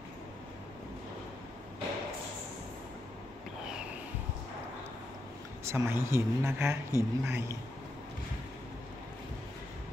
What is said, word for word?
สมัยหินนะคะหินใหม่